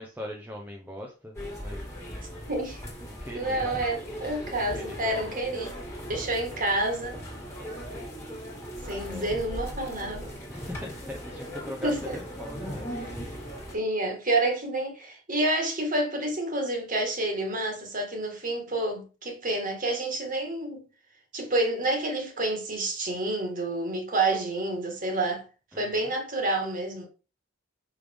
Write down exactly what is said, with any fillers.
história de homem bosta, mas não queria. Não, é no caso, era o queria. Deixou em casa, sem dizer uma palavra. Tinha que trocar o telefone. Tinha, pior é que nem... E eu acho que foi por isso, inclusive, que eu achei ele massa, só que no fim, pô, que pena, que a gente nem... Tipo, não é que ele ficou insistindo, me coagindo, sei lá. Foi bem natural mesmo.